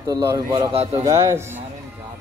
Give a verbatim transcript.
warahmatullahi wabarakatuh guys.